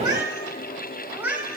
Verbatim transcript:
(no speech)